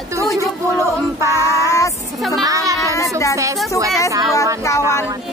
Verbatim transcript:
tujuh puluh empat. Semangat dan sukses buat kawan-kawan.